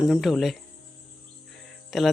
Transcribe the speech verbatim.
बांधून ठेवलं आहे त्याला